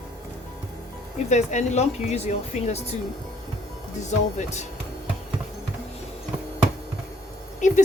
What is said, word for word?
If there's any lump, you use your fingers to dissolve it.